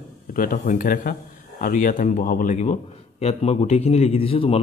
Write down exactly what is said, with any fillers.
এটো এটা সংখ্যা ৰেখা আৰু ইয়াত আমি বহাব লাগিব ইয়াত মই গুটেখিনি লিখি দিছো তোমালোক